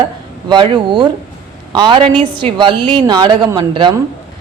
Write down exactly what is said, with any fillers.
வழுவூர், ஆரணி ஸ்ரீ வள்ளி நாடக மன்றம்,